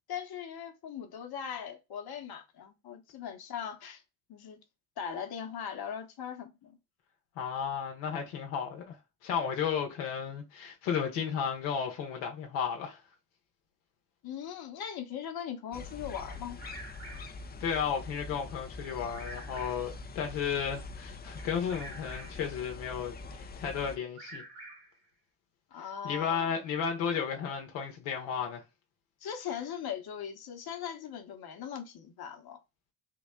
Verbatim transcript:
但是因为父母都在国内嘛，然后基本上就是打打电话聊聊天儿什么的。啊，那还挺好的。像我就可能不怎么经常跟我父母打电话吧。嗯，那你平时跟你朋友出去玩儿吗？对啊，我平时跟我朋友出去玩儿，然后但是跟父母可能确实没有太多的联系。你一啊，般你一般多久跟他们通一次电话呢？之前是每周一次，现在基本就没那么频繁了。